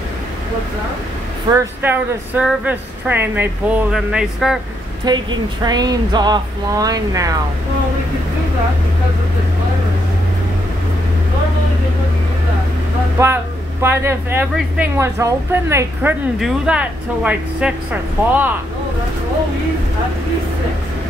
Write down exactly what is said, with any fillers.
What's up? First out of service train they pulled, and they start taking trains offline now. Well, we could do that because of the virus. Normally they wouldn't do that. That's but but if everything was open, they couldn't do that till like six o'clock. No, that's always at least six.